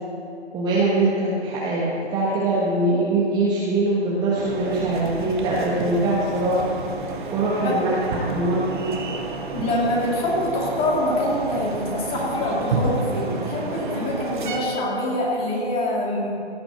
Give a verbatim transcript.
وبقينا بنركب ح بتاع كده بن بنجيب الشريط وما بتفضلش أنت ماشي على رجليك، لأ بقت ممتعة الصراحة، ورُحنا المتحف مرّة. لمّا بتحبوا تختاروا مكان تتفسحوا فيه أو تخرجوا فيه، بتحبوا الأماكن اللي هي الشعبية اللي هي آمم